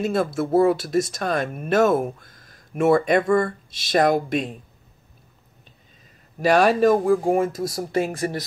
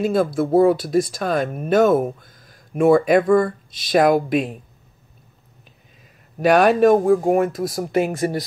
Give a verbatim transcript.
of the world to this time, no, nor ever shall be. Now, I know we're going through some things in this